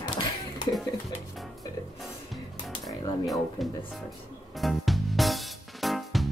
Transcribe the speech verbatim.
Alright, let me open this first.